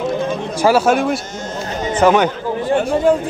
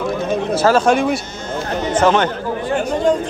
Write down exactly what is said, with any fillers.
شحال اخالي واش سامي